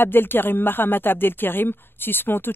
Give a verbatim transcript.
Abdelkarim Mahamat Abdelkarim suspend toute